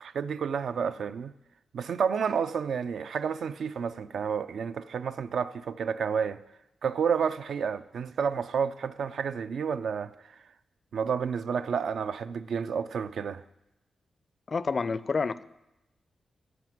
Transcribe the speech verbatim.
الحاجات دي كلها بقى فاهمني. بس انت عموما اصلا يعني حاجه مثلا فيفا مثلا كهو... يعني انت بتحب مثلا تلعب فيفا وكده كهوايه. ككوره بقى في الحقيقه بتنزل تلعب مع اصحابك، بتحب تعمل حاجه زي دي ولا الموضوع بالنسبه لك لا انا بحب الجيمز اكتر وكده؟ اه طبعا الكرة انا